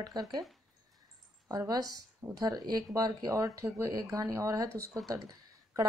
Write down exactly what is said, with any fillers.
cut करके, और बस उधर एक बार की और ठेकुए एक घानी और है तो उसको कड़ा